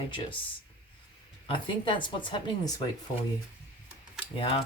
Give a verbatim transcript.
I think that's what's happening this week for you. Yeah.